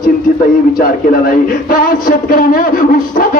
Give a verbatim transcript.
चिंतितही विचार केला नाही. त्या शेतकऱ्याने